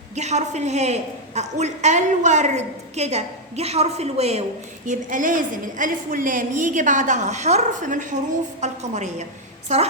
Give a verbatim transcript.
جه حرف الهاء اقول الورد كده، جه حرف الواو، يبقى لازم الالف واللام يجي بعدها حرف من حروف القمريه. صراحه